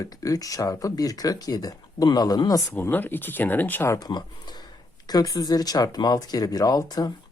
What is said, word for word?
üç çarpı bir kök yedi. Bunun alanı nasıl bulunur? İki kenarın çarpımı. Köksüzleri çarptım. altı kere bir altı.